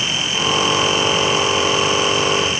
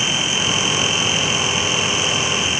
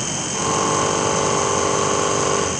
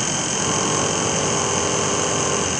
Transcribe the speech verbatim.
(no speech)